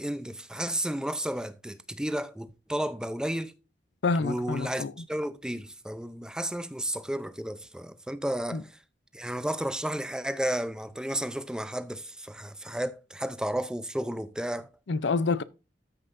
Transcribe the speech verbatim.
انت حاسس ان المنافسه بقت كتيره والطلب بقى قليل، فاهمك واللي فاهمك عايزين طبعا. يشتغلوا كتير، فحاسس ان انا مش مستقر كده. ف... فانت يعني لو تعرف ترشح لي حاجه عن طريق مثلا شفته مع حد في ح- في حياه حد تعرفه في شغله وبتاع. انت قصدك